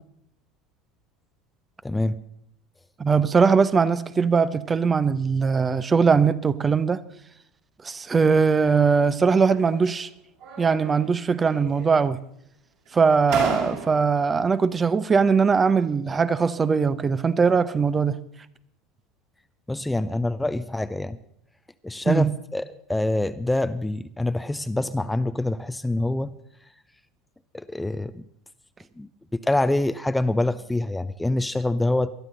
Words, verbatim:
تمام. أه، بصراحة بسمع ناس كتير بقى بتتكلم عن الشغل على النت والكلام ده. بس أه، الصراحة الواحد ما عندوش، يعني ما عندوش فكرة عن الموضوع قوي. ف... فأنا كنت شغوف يعني إن أنا أعمل حاجة خاصة بيا وكده. فأنت إيه رأيك في الموضوع ده؟ بص، يعني انا الرأي في حاجة يعني مم. الشغف آه، آه، ده بي انا بحس بسمع عنه كده، بحس ان هو آه، بيتقال عليه حاجة مبالغ فيها، يعني كأن الشغف ده هو